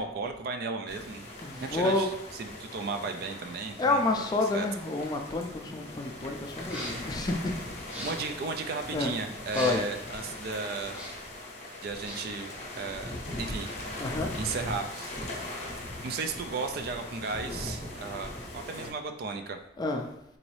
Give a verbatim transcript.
alcoólico vai nela mesmo. Vou... Se tu tomar vai bem também. Então, é uma soda, certo? Né? Ou uma tônica, eu sou um fã de tônica, eu sou meio. Uma dica, uma dica rapidinha, é. É, antes da, de a gente, é, enfim, uhum. encerrar. Não sei se tu gosta de água com gás, uh, eu até fiz uma água tônica. Ah.